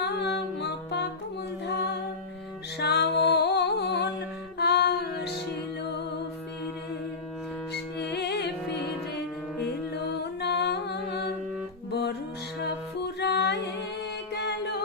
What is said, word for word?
শ্রাবণ আসিল ফিরে, সে ফিরে এলো না, বর্ষা ফুরায়